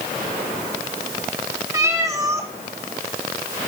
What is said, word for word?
(no speech)